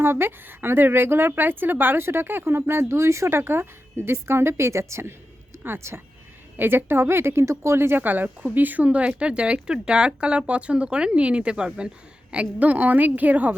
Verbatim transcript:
হবে। আমাদের regular price ছিল বারোশো টাকা, এখন আপনারা দুইশো টাকা ডিসকাউন্টে পেয়ে যাচ্ছেন। আচ্ছা, এই যে একটা হবে, এটা কিন্তু কলিজা কালার, খুবই সুন্দর একটা, যারা একটু ডার্ক কালার পছন্দ করেন নিয়ে নিতে পারবেন, একদম অনেক ঘের হবে।